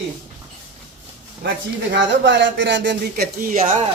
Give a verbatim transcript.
ਮੱਛੀ ਦਿਖਾ ਦਿਓ ਬਾਰਾਂ ਤੇਰਾਂ ਦਿਨ ਦੀ ਕੱਚੀ ਆ।